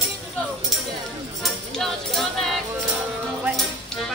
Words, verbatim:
Don't you go back.